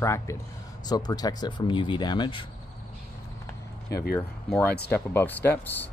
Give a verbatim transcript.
extracted, so it protects it from U V damage. You have your Moride step above steps.